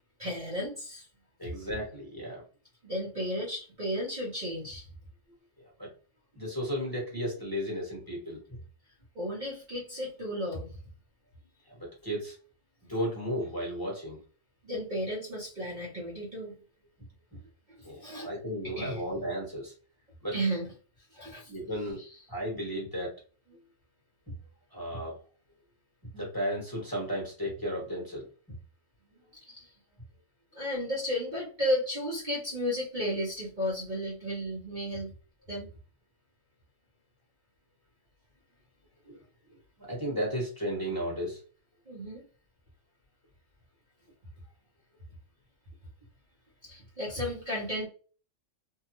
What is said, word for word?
Parents? Exactly, yeah. Then parents parents should change. Yeah, but the social media creates the laziness in people. Only if kids sit too long. Yeah, but kids don't move while watching. Then parents must plan activity too. Yes, I think you have all the answers. But even I believe that uh, the parents should sometimes take care of themselves. I understand, but uh, choose kids' music playlist if possible. It will may help them. I think that is trending nowadays. Hmm. Like some content